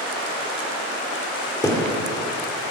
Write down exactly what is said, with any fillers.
(no speech)